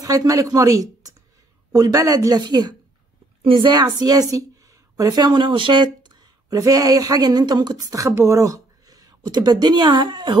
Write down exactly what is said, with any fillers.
حالة ملك مريض والبلد لا فيها نزاع سياسي ولا فيها مناوشات ولا فيها اي حاجة ان انت ممكن تستخبى وراها وتبقى الدنيا